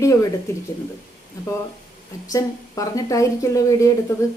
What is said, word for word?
Video എടുത്തിരിക്കുന്നത്. അപ്പോൾ അച്ഛൻ പറഞ്ഞിട്ടായിരിക്കുമല്ലോ വീഡിയോ എടുത്തത്.